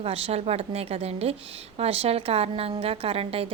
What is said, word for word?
వర్షాలు పడుతున్నాయి కదండి, వర్షాల కారణంగా కరెంట్ అయితే